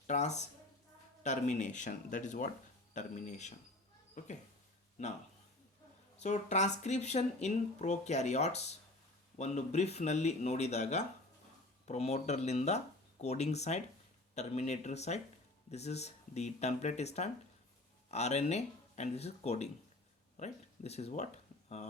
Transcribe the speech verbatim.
trans termination. That is what termination. Okay. Now, so transcription in prokaryotes ಒಂದು ಬ್ರೀಫ್ನಲ್ಲಿ ನೋಡಿದಾಗ ಪ್ರೊಮೋಟರ್ಲಿಂದ coding side, Terminator side, this is the template stand, R N A, and this is coding, right? This is what uh,